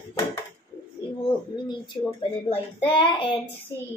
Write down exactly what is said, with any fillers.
we will we need to open it like that and see.